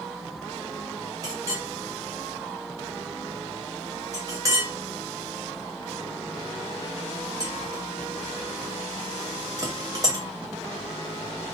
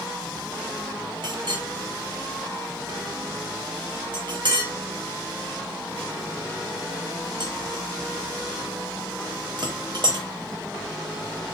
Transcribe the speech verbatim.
(no speech)